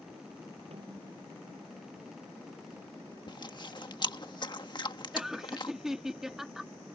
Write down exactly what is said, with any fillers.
Ja.